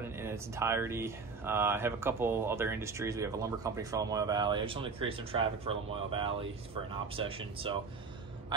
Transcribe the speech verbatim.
in its entirety. Uh, I have a couple other industries. We have a lumber company for Lamoille Valley. I just wanted to create some traffic for Lamoille Valley for an op session. So